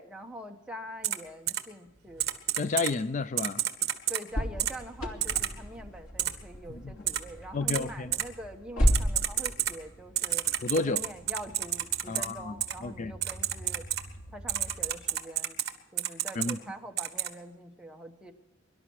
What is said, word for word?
然后加盐进去。要加盐的是吧？对，加盐，这样的话就是它面本身可以有一些底味。然后你买的那个意面上面它会写就是煮多久，面要煮几分钟，啊、然后你就根据它上面写的时间，就是在煮开后把面扔进去，然后继